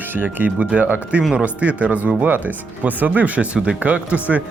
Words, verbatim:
який буде активно рости та розвиватись. Посадивши сюди кактуси,